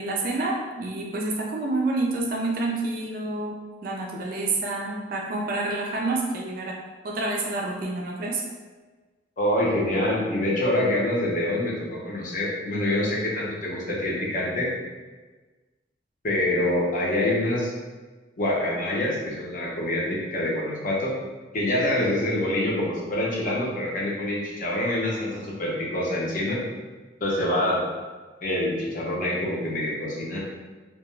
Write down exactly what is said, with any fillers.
la cena y pues está como muy bonito, está muy tranquilo, la naturaleza, para, como para relajarnos y llegar a- otra vez a la rutina, ¿no crees? Ay, genial. Y de hecho, ahora que hablas de León, me tocó conocer, bueno, yo no sé qué tanto te gusta a ti el picante, pero ahí hay unas guacamayas, que son la comida típica de Guanajuato, que ya sabes, es el bolillo como si fueran chilangos, pero acá le ponen chicharrón y una salsa súper picosa encima. Entonces se va el chicharrón ahí como que medio cocinando.